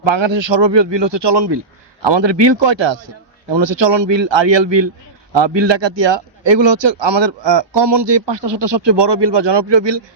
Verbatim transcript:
বাংলাদেশের সর্ববৃহৎ বিল হচ্ছে চলন বিল। আমাদের বিল কয়টা আছে, যেমন হচ্ছে চলন বিল, আরিয়াল বিল, বিল ডাকাতিয়া, এগুলো হচ্ছে আমাদের কমন যে পাঁচটা সাতটা সবচেয়ে বড় বিল বা জনপ্রিয় বিল।